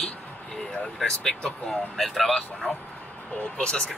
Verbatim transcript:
eh, al respecto con el trabajo, ¿no? O cosas que